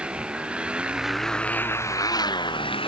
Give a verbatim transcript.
(no speech)